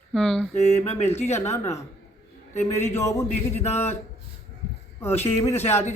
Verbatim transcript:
ਹੂੰ ਤੇ ਮੈਂ ਮਿਲ ਕੇ ਜਾਣਾ ਹੁੰਦਾ ਤੇ ਮੇਰੀ ਜੋਬ ਹੁੰਦੀ ਕਿ ਜਿੱਦਾਂ ਛੇ ਮਹੀਨੇ ਸਿਆਲ 'ਚ